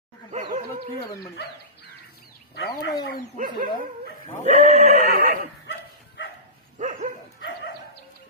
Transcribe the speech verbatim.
கீழவன்மணி ராமையாவின் குடிசையில